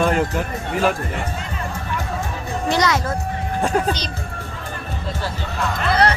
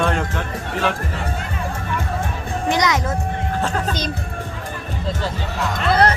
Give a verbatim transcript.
เออโยเกิร์ตมีรสถึงมีหลายรสชิม